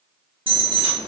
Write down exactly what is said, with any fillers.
(no speech)